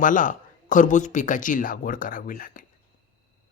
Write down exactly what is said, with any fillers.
मला खरबूज पिकाची लागवड करावी लागेल.